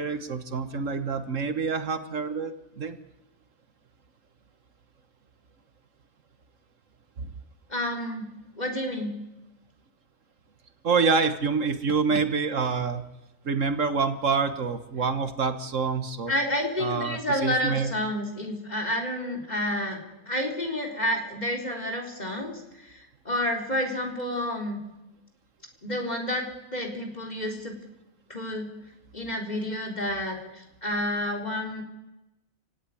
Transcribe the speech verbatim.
or something like that. Maybe I have heard it. Then Um, what do you mean? oh yeah, if you if you maybe uh, remember one part of one of that song, so I, I think uh, there's to a see if lot of may songs. If I, I don't, uh, I think it, uh, there's a lot of songs. Or for example, um, the one that the people used to p- put in a video that uh, one